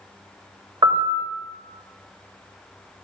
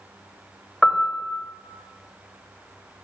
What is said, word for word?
(no speech)